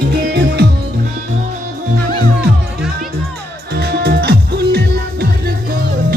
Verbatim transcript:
(no speech)